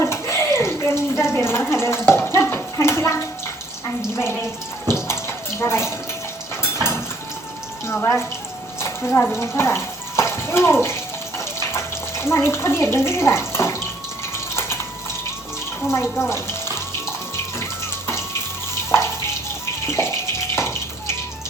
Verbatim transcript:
गन्दा बेरलांखादों थांसैलां आं गिबायलै जाबाय नङाबा बुरजा जोबोनफोरा औ माने एफा देरदों जेनेबा Oh my god